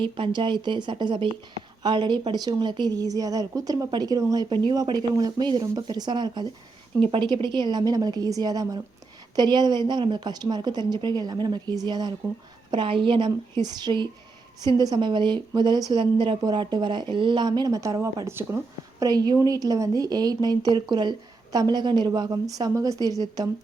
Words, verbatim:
பஞ்சாயத்து, சட்டசபை ஆல்ரெடி படித்தவங்களுக்கு இது ஈஸியாக தான் இருக்கும். திரும்ப படிக்கிறவங்க, இப்போ நியூவாக படிக்கிறவங்களுக்குமே இது ரொம்ப பெருசாலாம் இருக்காது. நீங்கள் படிக்க படிக்க எல்லாமே நம்மளுக்கு ஈஸியாக தான் வரும். தெரியாத வரையும் தான் நம்மளுக்கு கஷ்டமாக இருக்கும். தெரிஞ்ச பிறகு எல்லாமே நம்மளுக்கு ஈஸியாக தான் இருக்கும். அப்புறம் ஐஎன்எம், ஹிஸ்ட்ரி, சிந்து சமவெளி, முதல் சுதந்திர போராட்டு வர எல்லாமே நம்ம தரவாக படிச்சுக்கணும். அப்புறம் யூனிட்டில் வந்து எயிட் நைன் திருக்குறள், தமிழக நிர்வாகம், சமூக சீர்திருத்தம்,